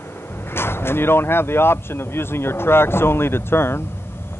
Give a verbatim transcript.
and you don't have the option of using your tracks only to turn.